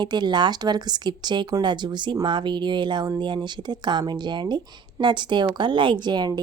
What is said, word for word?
అయితే లాస్ట్ వరకు స్కిప్ చేయకుండా చూసి మా వీడియో ఎలా ఉంది అనేసి అయితే కామెంట్ చేయండి. నచ్చితే ఒక లైక్ చేయండి.